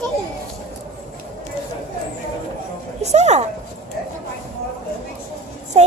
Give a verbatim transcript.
What's that?